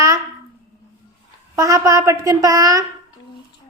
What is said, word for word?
पहा पहा पटकन पहा.